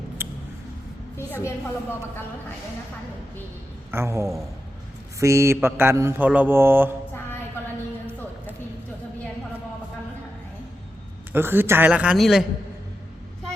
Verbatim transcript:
ฟรีทะเบียนพรบประกันรถหายด้วยนะคะหนึ่งปีอ้าวฟรีประกันพรบใช่กรณีเงินสดกับฟรีจดทะเบียนพรบประกันรถหายเออคือจ่ายราคานี้เลย